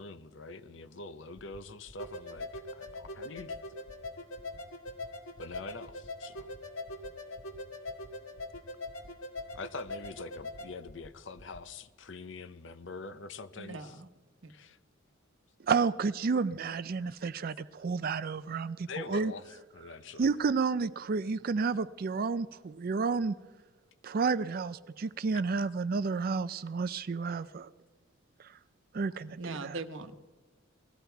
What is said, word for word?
rooms, right? And you have little logos and stuff. I'm like, I don't know, how do you do that? But now I know. So. I thought maybe it's like a, you had to be a Clubhouse premium member or something. No. Oh, could you imagine if they tried to pull that over on people? They will, eventually. You can only create, you can have a, your own your own private house, but you can't have another house unless you have a. They're gonna do no, that. They won't.